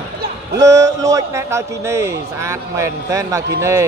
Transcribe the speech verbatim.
lơ lùi nè đào kỳ nê sát mền tên mà kỳ nê